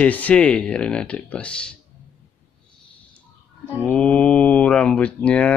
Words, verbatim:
C C Rena Dek Bas. Uh, rambutnya